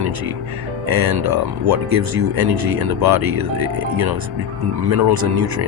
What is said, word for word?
energy, and um, what gives you energy in the body is, you know, minerals and nutrients.